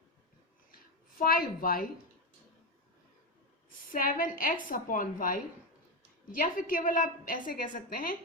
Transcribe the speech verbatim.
five Y, seven x upon Y, या फिर केवल आप ऐसे कह सकते हैं